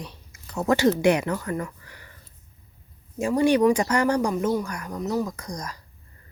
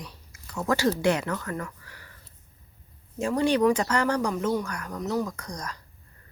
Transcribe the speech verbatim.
เขาบ่ถึกแดดเนาะค่ะเนาะเดี๋ยวมื้อนี้ผมจะพามาบำรุงค่ะบำรุงบักเขือ